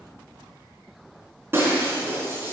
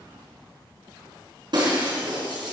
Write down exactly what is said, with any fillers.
(no speech)